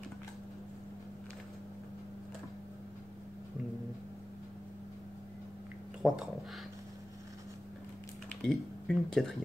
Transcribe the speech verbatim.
Trois tranches. Et une quatrième.